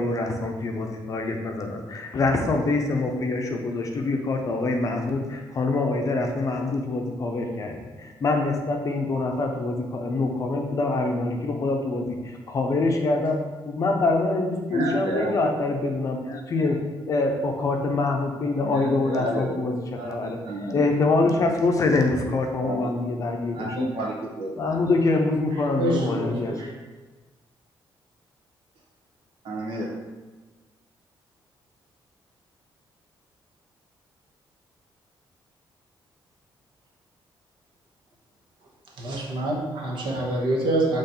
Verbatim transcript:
اون رسام توی بازی تارگت نزدن. رسام بیس مافیاشو گذاشته روی کارت آقای محمود، خانم آقایده رفته محمود تو بازی کاور کرد. من نسبت به این دو نفر تو بازی نو کامنت بودم، امیر مالکی رو خودم تو بازی کاورش کردم. من قراره امروز پوزیشن خیلی راحت‌تر بدونم توی با کارت محمود بین آیدا و رسام تو بازی چه خبره. احتمالش هست حسین امروز کارت ما با هم دیگه درگیر بشه. محمودو که امروز می‌کنم به مالکی. امیر من همشهروندیاتی از